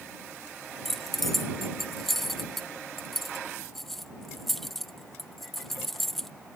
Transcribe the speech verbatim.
(no speech)